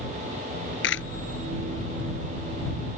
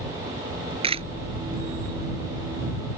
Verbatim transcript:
(no speech)